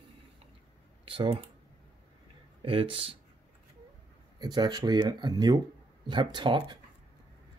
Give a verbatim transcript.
So it's it's actually a, a new laptop.